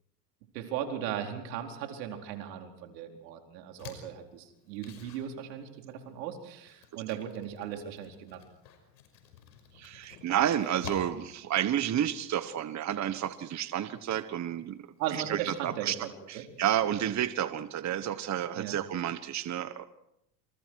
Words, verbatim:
Bevor du da hinkamst, hattest du ja noch keine Ahnung von dem Ort, ne? Also, außer halt des YouTube-Videos wahrscheinlich, gehe ich mal davon aus. Und da wurde ja nicht alles wahrscheinlich genannt. Nein, also, eigentlich nichts davon. Der hat einfach diesen Strand gezeigt und Ah, wie das war nur schön der das Strand, der abgeschnitten gezeigt wurde? ja, und den Weg da runter. Der ist auch sehr halt sehr Ja. romantisch, ne?